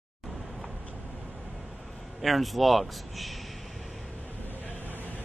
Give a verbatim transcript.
Aaron's Vlogs. Shh.